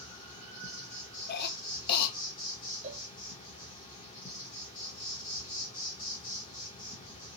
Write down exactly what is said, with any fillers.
(no speech)